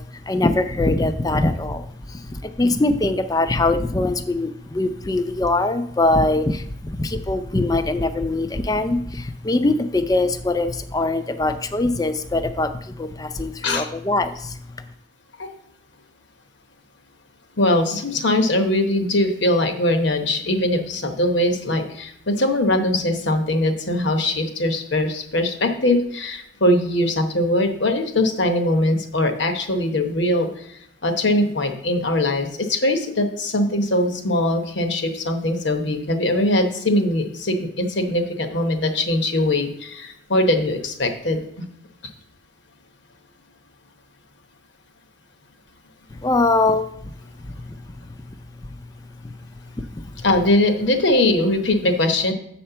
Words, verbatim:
I never heard of that at all. It makes me think about how influenced we, we really are by people we might never meet again. Maybe the biggest what ifs aren't about choices, but about people passing through our lives. Well, sometimes I really do feel like we're nudged, even if subtle ways, like when someone random says something that somehow shifts your pers- perspective for years afterward. What if those tiny moments are actually the real uh, turning point in our lives? It's crazy that something so small can shape something so big. Have you ever had seemingly sig- insignificant moment that changed your way more than you expected? Well, Uh, did, it, did I repeat my question?